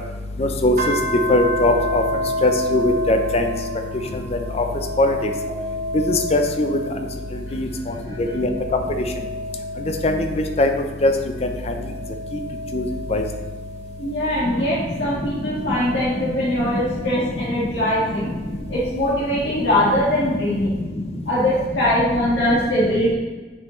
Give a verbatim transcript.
No sources differ. Jobs often stress you with deadlines, expectations, and office politics. Business stress you with uncertainty, responsibility, and the competition. Understanding which type of stress you can handle is a key to choosing wisely. Yeah, and yet some people find the entrepreneurial stress energizing. It's motivating rather than draining. Others thrive on the stability